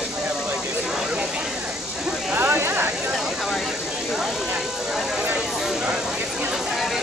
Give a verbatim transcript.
Oh, yeah. How are you?